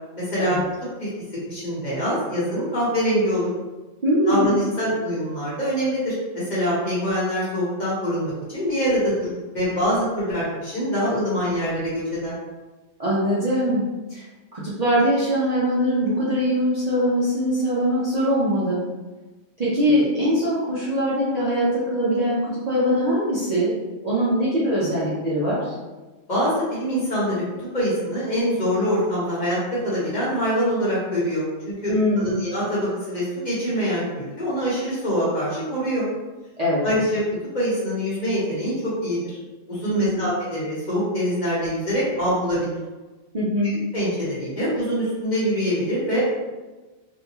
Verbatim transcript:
Mesela kutup tilkisi kışın beyaz, yazın kahverengi olur. Hımm. Davranışsal uyumlar da önemlidir. Mesela penguenler soğuktan korunmak için bir arada durur ve bazı türler kışın daha ılıman yerlere göç eder. Anladım. Kutuplarda yaşayan hayvanların bu kadar iyi uyum sağlamasını sağlamak zor olmalı. Peki en zor koşullarda bile hayatta kalabilen kutup hayvanı hangisi? Onun ne gibi özellikleri var? Bazı bilim insanları kutup ayısını en zorlu ortamda hayatta kalabilen hayvan olarak görüyor. Çünkü kalın Hımm. yağ tabakası ve su geçirmeyen kürkü onu aşırı soğuğa karşı koruyor. Evet. Ayrıca kutup ayısının yüzme yeteneği çok iyidir. Uzun Hımm. mesafeleri soğuk denizlerde yüzerek av bulabilir. Hı hı. Büyük pençeleriyle buzun üstünde yürüyebilir ve